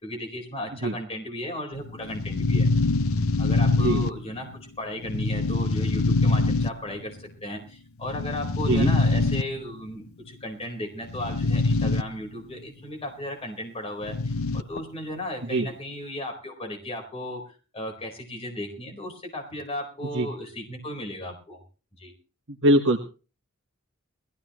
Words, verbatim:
क्योंकि देखिए इसमें अच्छा जी। कंटेंट भी है और जो है बुरा कंटेंट भी है। अगर आपको जी। जो है ना कुछ पढ़ाई करनी है तो जो है यूट्यूब के माध्यम से आप पढ़ाई कर सकते हैं और अगर आपको जो है ना जी। ऐसे उम, कुछ कंटेंट देखना है तो आप जो है इंस्टाग्राम, यूट्यूब जो है इसमें भी काफ़ी सारा कंटेंट पड़ा हुआ है और तो उसमें जो है ना कहीं न जी। कहीं ये आपके ऊपर है कि आपको अ, कैसी चीज़ें देखनी है तो उससे काफ़ी ज़्यादा जी। आपको सीखने को भी मिलेगा आपको। जी। बिल्कुल।